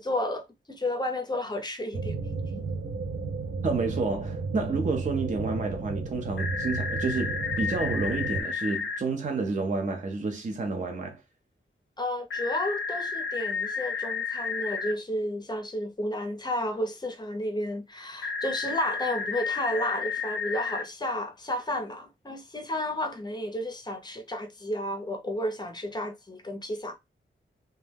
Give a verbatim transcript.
做了，就觉得外面做的好吃一点。呃，没错。那如果说你点外卖的话，你通常经常就是比较容易点的是中餐的这种外卖，还是说西餐的外卖？呃，主要都是点一些中餐的，就是像是湖南菜啊，或四川那边，就是辣，但又不会太辣，就反而比较好下下饭吧。然后西餐的话，可能也就是想吃炸鸡啊，我偶尔想吃炸鸡跟披萨。